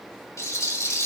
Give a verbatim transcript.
(no speech)